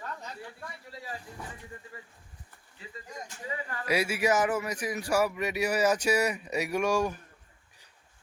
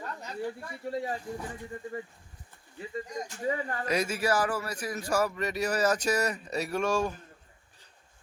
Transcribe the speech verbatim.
এইদিকে আরো মেশিন সব রেডি হয়ে আছে, এইগুলো